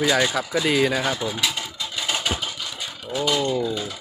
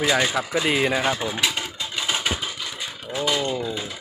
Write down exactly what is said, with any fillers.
ผู้ใหญ่ขับก็ดีนะครับผมโอ้